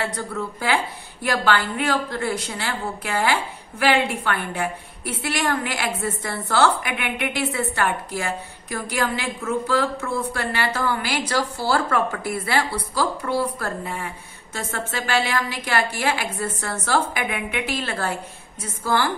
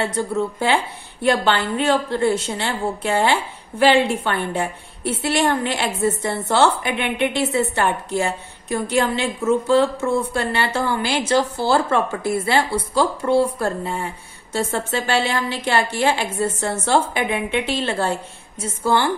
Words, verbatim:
जो ग्रुप है या बाइनरी ऑपरेशन है वो क्या है, वेल डिफाइंड है। इसीलिए हमने एग्जिस्टेंस ऑफ आइडेंटिटी से स्टार्ट किया, क्योंकि हमने ग्रुप प्रूव करना है तो हमें जो फोर प्रॉपर्टीज है उसको प्रूव करना है। तो सबसे पहले हमने क्या किया, एग्जिस्टेंस ऑफ आइडेंटिटी लगाई, जिसको हम